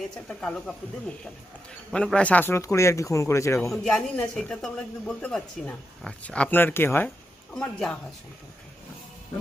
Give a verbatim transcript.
একটা কালো কাপড় দিয়ে মুখটা ঢাকা, মানে প্রায় শ্বাসরোধ করে আর কি খুন করেছে এরকম। জানি না, সেটা তো আমরা কিন্তু বলতে পারছি না। আচ্ছা, আপনার কে হয়? আমার যা হয় সম্পর্কে।